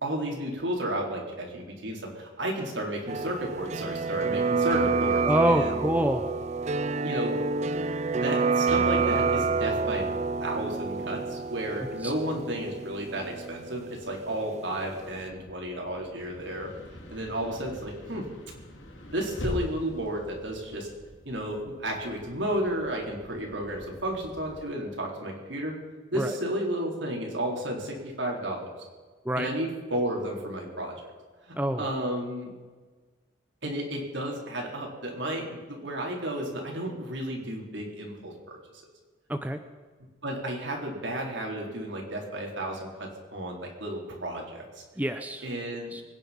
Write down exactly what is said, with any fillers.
all these new tools are out like ChatGPT and stuff, I can start making circuit boards, so I started making circuit boards, Oh, and, cool. you know, that stuff like that is death by a thousand cuts, where no one thing is really that expensive. It's like all five, ten, twenty dollars here or there, and then all of a sudden it's like, hmm, this silly little board that does just, you know, actuates a motor, I can pre-program some functions onto it and talk to my computer. This Right. silly little thing is all of a sudden sixty-five dollars, and I Right. need four of them for my project. Oh. Um, and it, it does add up. That my where I go is that I don't really do big impulse purchases, Okay. but I have a bad habit of doing like death by a thousand cuts on like little projects. Yes. And